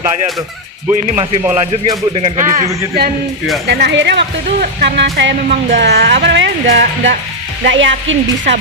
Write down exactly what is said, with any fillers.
Tanya tuh, Bu, ini masih mau lanjut nggak Bu dengan kondisi ah, begitu? Dan, ya. dan akhirnya waktu itu karena saya memang nggak apa namanya nggak nggak nggak yakin bisa